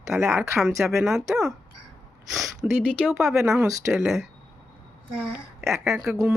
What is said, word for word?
তাহলে আর খামচাবে না তো? দিদিকেও পাবে না হোস্টেলে, একা একা ঘুম